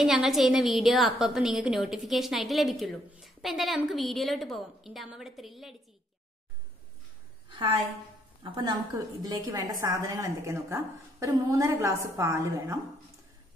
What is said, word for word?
ഞങ്ങൾ ചെയ്യുന്ന വീഡിയോ അപ്പം നിങ്ങൾക്ക് നോട്ടിഫിക്കേഷൻ ആയിട്ട് ലഭിക്കുള്ളൂ. അപ്പൊ എന്തായാലും നമുക്ക് വീഡിയോയിലോട്ട് പോവാം. എന്റെ അമ്മ ഇവിടെ ത്രില്ലടിച്ചിരിക്കും. ഹായ്, അപ്പൊ നമുക്ക് ഇതിലേക്ക് വേണ്ട സാധനങ്ങൾ എന്തൊക്കെയാ നോക്കാം. ഒരു മൂന്നര ഗ്ലാസ് പാല് വേണം,